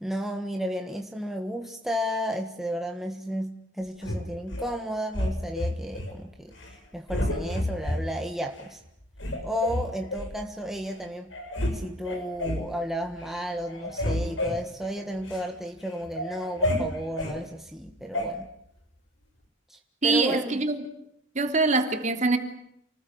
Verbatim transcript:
No, mira bien, eso no me gusta, este, de verdad me has, me has hecho sentir incómoda, me gustaría que como que mejores en eso, bla, bla, y ya pues. O en todo caso, ella también, si tú hablabas mal o no sé, y todo eso, ella también puede haberte dicho como que no, por favor, no hables así, pero bueno. Pero Sí, es que bueno, yo, yo soy de las que piensan